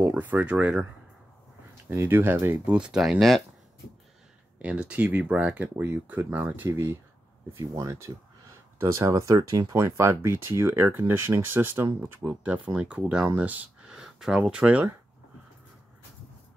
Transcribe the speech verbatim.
refrigerator, and you do have a booth dinette and a T V bracket where you could mount a T V if you wanted to. It does have a thirteen point five B T U air conditioning system, which will definitely cool down this travel trailer.